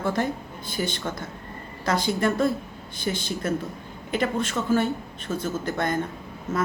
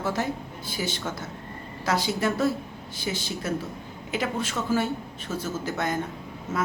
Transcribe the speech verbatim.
কথাই শেষ কথা, তার সিদ্ধান্তই শেষ সিদ্ধান্ত। এটা পুরুষ কখনোই সহ্য করতে পারে না।